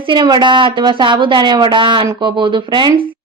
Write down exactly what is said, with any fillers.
ಹಲಸಿನ ವಡ ಅಥವಾ ಸಾಬುದಾನೆ ವಡ ಅನ್ಕೋಬಹುದು ಫ್ರೆಂಡ್ಸ್.